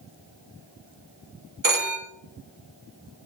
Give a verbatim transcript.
(no speech)